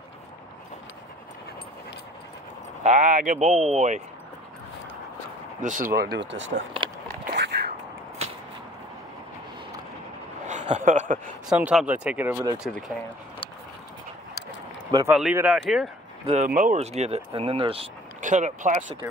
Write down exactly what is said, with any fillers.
Ah, good boy. This is what I do with this stuff. Sometimes I take it over there to the can. But if I leave it out here, the mowers get it, and then there's cut up plastic everywhere.